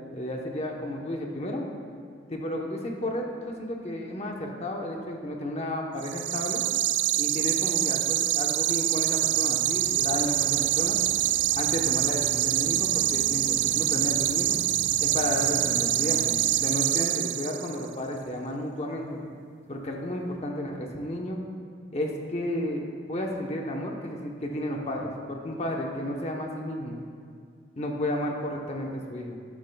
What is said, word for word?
Ya sería como tú dices, primero, tipo lo que tú dices es correcto, siento que es más acertado el hecho de que uno tener una pareja estable y tener como que algo, algo bien con esa persona, ¿sí? Durar años con esa persona antes de tomar la decisión de un hijo, porque siempre si uno planea tener un hijo es para darle el tiempo. La noción de cuidar cuando los padres se aman mutuamente, porque algo muy importante en la crianza de un niño es que pueda sentir el amor que, que tienen los padres, porque un padre que no se ama a sí mismo no puede amar correctamente a su hijo.